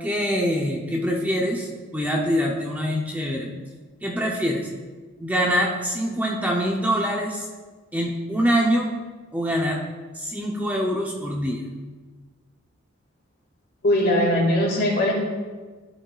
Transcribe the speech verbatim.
¿Qué, qué prefieres? Voy a tirarte una bien chévere. ¿Qué prefieres? ¿Ganar cincuenta mil dólares en un año o ganar cinco euros por día? Uy, la verdad, yo no sé cuál es